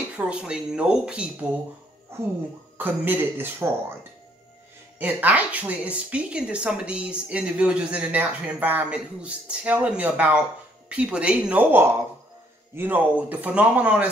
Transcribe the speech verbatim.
personally know people who committed this fraud. And actually, in speaking to some of these individuals in the natural environment who's telling me about people they know of, you know, the phenomenon